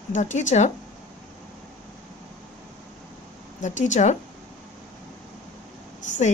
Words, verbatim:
The teacher the teacher said